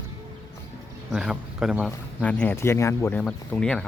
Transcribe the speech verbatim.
นะครับก็จะมางานแห่เทียนงานบวชเนี่ยมาตรงนี้นะครับ